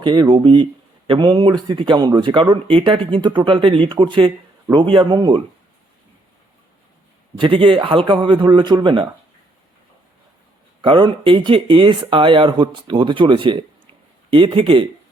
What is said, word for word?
রবি এবং মঙ্গল স্থিতি কেমন রয়েছে, কারণ এটাটি কিন্তু টোটালটাই লিড করছে রবি আর মঙ্গল, যেটিকে হালকাভাবে ধরলে চলবে না। কারণ এই যে এস আই আর হতে চলেছে, এ থেকে